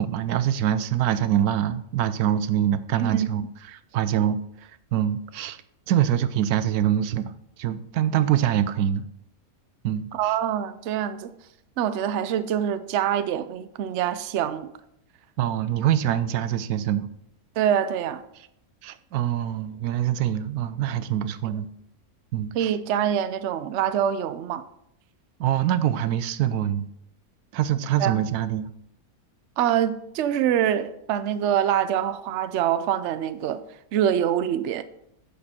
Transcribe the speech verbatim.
嘛，你要是喜欢吃辣，加点辣辣椒之类的，干辣嗯椒、花椒，嗯，这个时候就可以加这些东西了，就但但不加也可以的，嗯，哦，这样子，那我觉得还是就是加一点会更加香。哦，你会喜欢加这些是吗？对呀，对呀，哦，原来是这样，哦，那还挺不错的，嗯，可以加一点那种辣椒油嘛。哦，那个我还没试过呢，它是它怎么对啊，加的呀？啊，就是把那个辣椒和花椒放在那个热油里边，